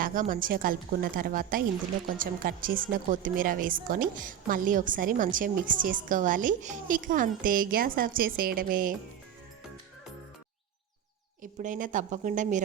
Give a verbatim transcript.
బాగా మంచిగా కలుపుకున్న తర్వాత ఇందులో కొంచెం కట్ చేసిన కొత్తిమీర వేసుకొని మళ్ళీ ఒకసారి మంచిగా మిక్స్ చేసుకోవాలి. ఇక అంతే, గ్యాస్ ఆఫ్ చేసేయడమే. ఎప్పుడైనా తప్పకుండా మీరు